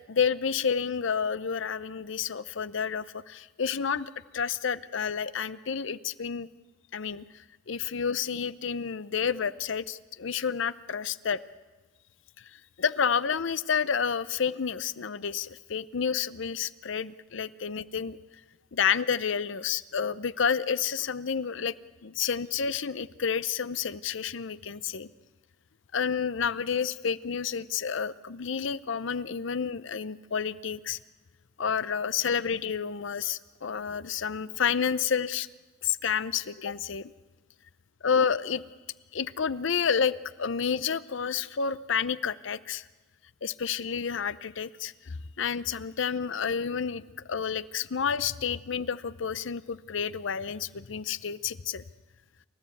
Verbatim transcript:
they'll be sharing, uh, you are having this offer, that offer. You should not trust that, uh, like until it's been, I mean, if you see it in their websites, we should not trust that. The problem is that uh, fake news nowadays, fake news will spread like anything than the real news, uh, because it's something like sensation, it creates some sensation, we can say. And nowadays fake news, it's uh, completely common even in politics, or uh, celebrity rumors, or some financial sh- scams, we can say. uh, it it could be like a major cause for panic attacks, especially heart attacks. And sometimes uh, even it, uh, like small statement of a person could create violence between states itself.